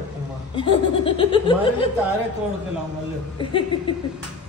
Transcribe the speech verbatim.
तुम्हारे लिए तारे तोड़ के लाऊंगा।